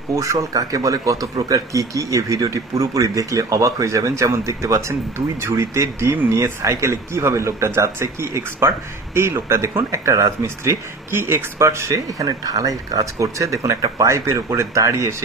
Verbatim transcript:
কৌশল কাকে বলে, কত প্রকার, কি কি, এই ভিডিওটি পুরোপুরি দেখলে অবাক হয়ে যাবেন। যেমন দেখতে পাচ্ছেন দুই ঝুড়িতে ডিম নিয়ে সাইকেলে কিভাবে লোকটা যাচ্ছে, কি এক্সপার্ট এই লোকটা। দেখুন একটা রাজমিস্ত্রি, কি এক্সপার্ট সে, এখানে ঢালাইয়ের কাজ করছে। দেখুন একটা পাইপের উপরে দাঁড়িয়ে